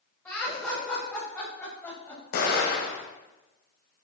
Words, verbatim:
(no speech)